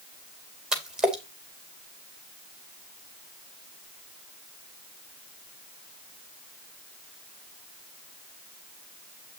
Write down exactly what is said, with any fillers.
(no speech)